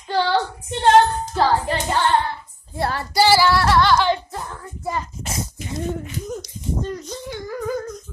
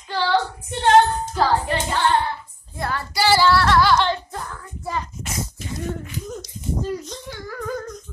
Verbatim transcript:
Go to the da da da da da da da da.